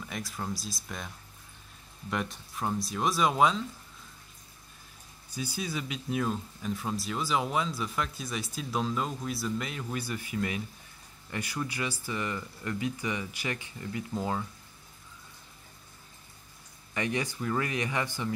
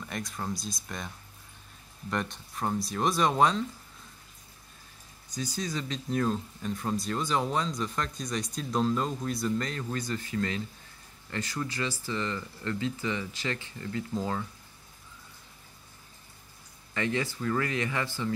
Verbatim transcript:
eggs from this pair. But from the other one, this is a bit new. And from the other one, the fact is I still don't know who is the male, who is the female. I should just uh, a bit uh, check a bit more. I guess we really have some